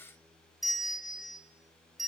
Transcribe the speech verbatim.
(no speech)